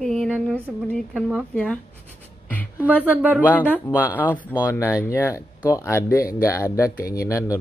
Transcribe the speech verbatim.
keinginan seperti ikan, maaf ya. Pembahasan baru Bang, kita. Maaf mau nanya, kok adek nggak ada keinginan